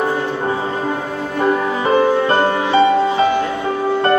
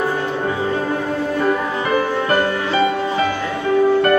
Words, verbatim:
(no speech)